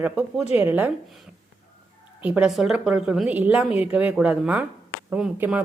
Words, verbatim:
அப்போ பூஜை அறையில் இப்போ நான் சொல்கிற பொருட்கள் வந்து இல்லாமல் இருக்கவே கூடாதுமா. ரொம்ப முக்கியமான